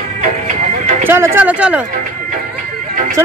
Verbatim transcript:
चलो चलो चलो।